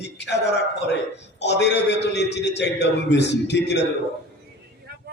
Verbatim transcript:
ভিক্ষা যারা করে ওদেরও বেতনের চেয়ে চার ডাবল বেশি, ঠিক কিনা?